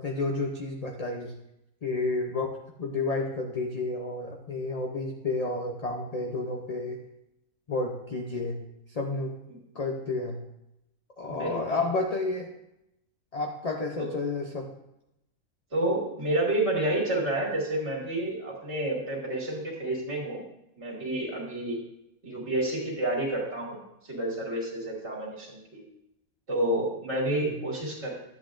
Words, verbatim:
जो जो चीज़ बताई कि वक्त को डिवाइड कर दीजिए और अपनी हॉबीज़ पे और काम पे दोनों पे वर्क कीजिए, सब करते हैं। और बिल्कुल। आप बताइए, आपका कैसा तो चल रहा है सब? तो मेरा भी बढ़िया ही चल रहा है। जैसे मैं भी अपने प्रिपरेशन के फेज में हूँ। मैं भी अभी यूपीएससी की तैयारी करता हूँ, सिविल सर्विसेज एग्जामिनेशन की। तो मैं भी कोशिश कर